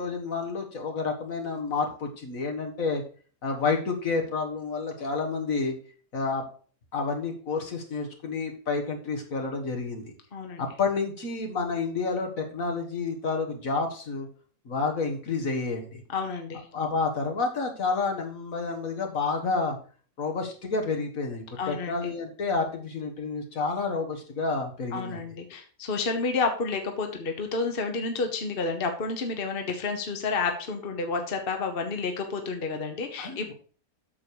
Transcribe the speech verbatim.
వాళ్ళలో చ ఒక రకమైన మార్పొచ్చింది. ఏంటంటే ఆహ్, వై టూ కే ప్రాబ్లమ్ వల్ల చాలామంది ఆహ్, అవన్నీ కోర్సెస్ నేర్చుకుని పై కంట్రీస్‌కి వెళ్ళడం జరిగింది. అవునండి. అప్పటినుంచి మన ఇండియాలో టెక్నాలజీ తాలూకు జాబ్స్ బాగా ఇంక్రీజ్ అయ్యాయండి. అవునండి. అప్ ఆ తర్వాత చాలా నెమ్మది నెమ్మదిగా బాగా రోబస్ట్‌గా పెరిగిపోయింది. ఇప్పుడు అవునండి. టెక్నాలజీ అంటే ఆర్టిఫిషియల్ ఇంటెలిజెన్స్ చాలా రోబస్ట్‌గా పెరిగిందండి. అవునండి. సోషల్ మీడియా అప్పుడు లేకపోతుండే. రెండు వేల పదిహేడు నుంచి వచ్చింది కదండీ! అప్పటి నుంచి మీరేమైనా డిఫరెన్స్ చూసారా? యాప్స్ ఉంటుండే. వాట్సాప్ యాప్ అవన్నీ లేకపోతుండే గదండీ! ఇప్